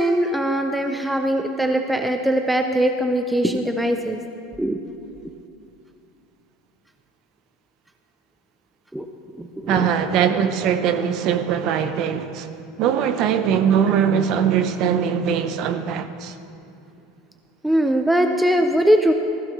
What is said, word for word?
Imagine uh, them having telepa- uh, telepathic communication devices. Haha, that would certainly simplify things. No more typing, no more misunderstanding based on facts. Hmm, but uh, would it